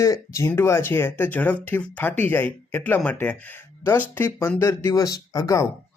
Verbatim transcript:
ઝીંડવા છે તે ઝડપથી ફાટી જાય એટલા માટે દસથી પંદર દિવસ અગાઉ